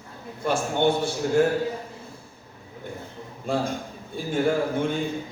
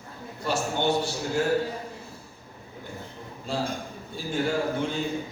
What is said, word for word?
класстың ауызбіршілігі Эльмира, Нури,